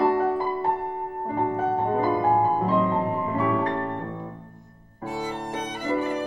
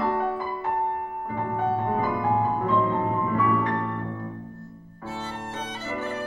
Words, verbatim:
(no speech)